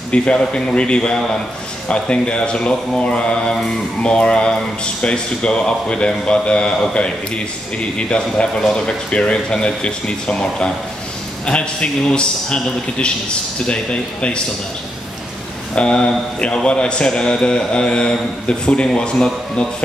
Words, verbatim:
developing really well, and I think there's a lot more um, more um, space to go up with him. But uh, okay, he's he, he doesn't have a lot of experience, and it just needs some more time. How do you think the horse handled the conditions today, based on that? Uh, yeah, what I said, uh, the uh, the footing was not not.